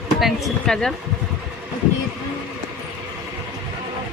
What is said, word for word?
pencil Kajal